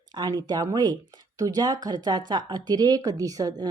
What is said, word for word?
आणि त्यामुळे तुझ्या खर्चाचा अतिरेक दिसत